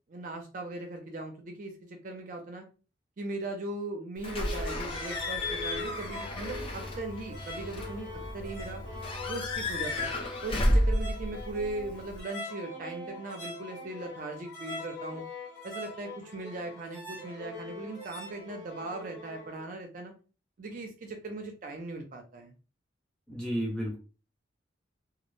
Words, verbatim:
नाश्ता वगैरह करके जाऊँ। तो देखिए इसके चक्कर में क्या होता है ना कि मेरा जो मील होता है, जो ब्रेकफ़ास्ट होता है, वो कभी मतलब अक्सर ही, कभी-कभी तो नहीं, अक्सर ही मेरा वो स्किप हो जाता है। तो इस चक्कर में देखिए मैं पूरे मतलब लंच टाइम तक ना बिल्कुल ऐसे लेथार्जिक फ़ील करता हूँ। ऐसा लगता है कुछ मिल जाए खाने को, कुछ मिल जाए खाने को, लेकिन काम का इतना दबाव रहता है, पढ़ाना रहता है ना, तो देखिए इसके चक्कर में मुझे टाइम नहीं मिल पाता है। जी, बिल्कुल।